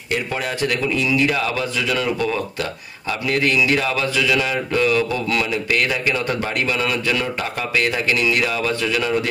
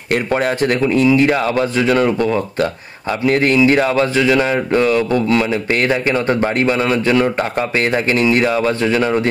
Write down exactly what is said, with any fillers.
এরপরে আছে দেখুন ইন্দিরা আবাস যোজনার উপভোক্তা। আপনি যদি ইন্দিরা আবাস যোজনার মানে পেয়ে থাকেন, অর্থাৎ বাড়ি বানানোর জন্য টাকা পেয়ে থাকেন ইন্দিরা আবাস যোজনার অধীনে